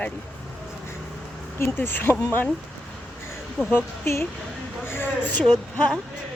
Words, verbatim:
পারি, কিন্তু সম্মান, ভক্তি, শ্রদ্ধা